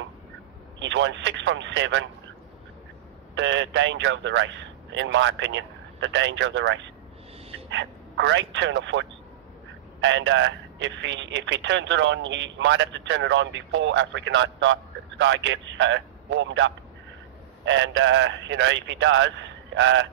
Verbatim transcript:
He's won six from seven. The danger of the race, in my opinion, the danger of the race. Great turn of foot, and uh, if he if he turns it on, he might have to turn it on before African Night Sky gets uh, warmed up. And uh, you know, if he does, uh,